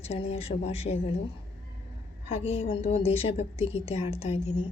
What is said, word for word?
ಆಚರಣೆಯ ಶುಭಾಶಯಗಳು. ಹಾಗೆ ಒಂದು ದೇಶಭಕ್ತಿ ಗೀತೆ ಹಾಡ್ತಾ ಇದ್ದೀನಿ.